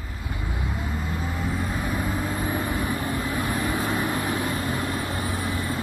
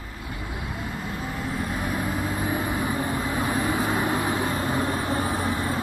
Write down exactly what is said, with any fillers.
(no speech)